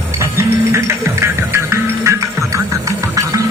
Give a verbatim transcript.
(no speech)